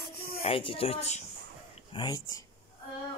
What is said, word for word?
Haydi dört. Haydi.